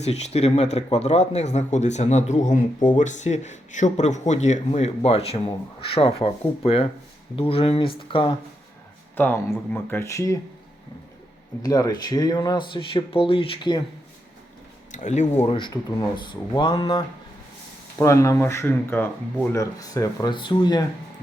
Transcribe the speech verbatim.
тридцять чотири метри квадратних, знаходиться на другому поверсі. Що при вході ми бачимо? Шафа купе, дуже містка. Там вимикачі. Для речей у нас ще полички. Ліворуч тут у нас ванна. Пральна машинка, бойлер, все працює.